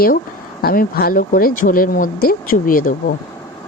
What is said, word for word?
আমি ভালো করে ঝোলের মধ্যে চুবিয়ে দেবো।